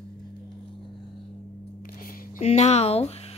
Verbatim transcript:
Now